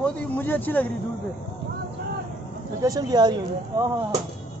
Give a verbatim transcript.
बहुत ही मुझे अच्छी लग रही दूर पे लोकेशन भी आ रही होगी। हाँ हाँ हाँ